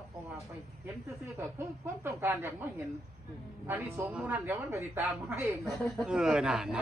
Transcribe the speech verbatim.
เพราะว่าไปเห็นซื่อๆก็คือความต้องการอยากมาเห็นอันนี้สมมุตินั่นเดี๋ยวมันก็ติดตามมาเองเออน่ะ